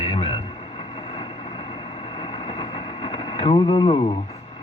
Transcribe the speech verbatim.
Amen. Toodaloo.